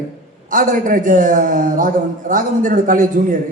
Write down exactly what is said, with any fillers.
Art director Raghavan Raghavan வந்து என்னோட college junior.